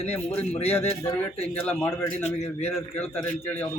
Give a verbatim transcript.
ಮೂರಿನ ಮರ್ಯಾದೆ ದಯವಿಟ್ಟು ಹಿಂಗೆಲ್ಲ ಮಾಡಬೇಡಿ, ನಮಗೆ ಬೇರೆಯವ್ರು ಕೇಳ್ತಾರೆ ಅಂತೇಳಿ ಅವ್ರು